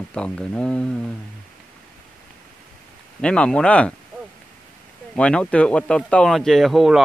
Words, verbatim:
toàn cái nó nếu mà muốn á ngoài nó từ ô tô tô nó chỉ hồ lò